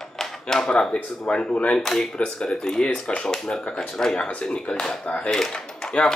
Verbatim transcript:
यहाँ पर आप देख सकते वन टू नाइन एक प्रेस करें तो ये इसका शॉर्पनर का कचरा यहाँ से निकल जाता है। यहाँ